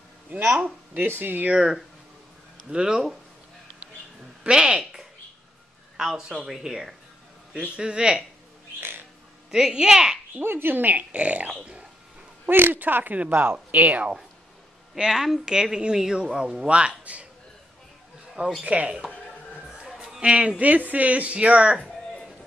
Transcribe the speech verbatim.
Now, this is your little big house over here. This is it. The, yeah, what do you mean, ew? What are you talking about, ew? Yeah, I'm giving you a what? Okay. And this is your